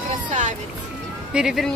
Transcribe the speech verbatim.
Красавец. Переверни.